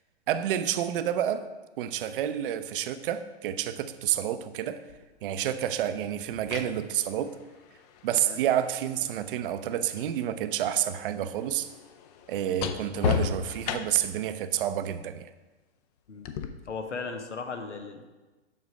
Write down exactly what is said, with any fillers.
قبل الشغل ده بقى كنت شغال في شركة كانت شركة اتصالات وكده. يعني شركة شا يعني في مجال الاتصالات. بس دي قعدت فيها سنتين أو ثلاث سنين، دي ما كانتش أحسن حاجة خالص. آه، كنت مانجر فيها بس الدنيا كانت صعبة جدا يعني. مم. هو فعلا الصراحه ال- ال-